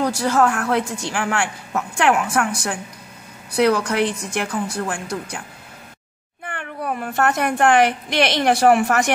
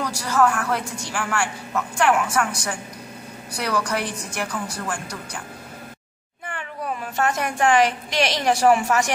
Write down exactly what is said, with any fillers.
之后它会自己慢慢往再往上升，所以我可以直接控制温度这样。那如果我们发现在列印的时候，我们发现